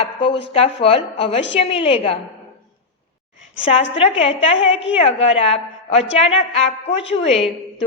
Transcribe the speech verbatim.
आपको उसका फल अवश्य मिलेगा। शास्त्र कहता है कि अगर आप अचानक आग को छुए तो